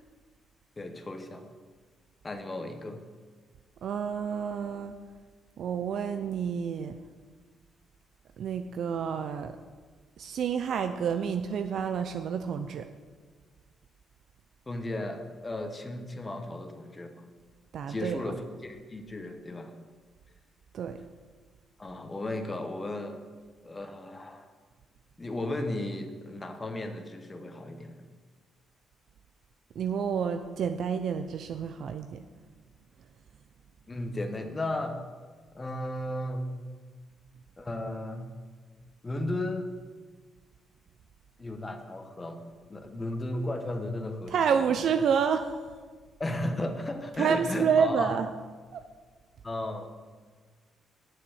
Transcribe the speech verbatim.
有点抽象。那你问我一个。嗯，我问你，那个辛亥革命推翻了什么的统治？封建呃清清王朝的统治嘛，结束了答对了。封建帝制，对吧？对。啊，我问一个，我问呃，你我问你哪方面的知识会好一点呢？你问我简单一点的知识会好一点。嗯，简单。那嗯呃，伦敦有哪条河吗？那伦敦贯穿伦敦的河是什么？泰晤士河 （Thames 好，River）。嗯，